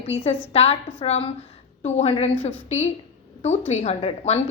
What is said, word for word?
pieces start from two hundred fifty to three hundred. One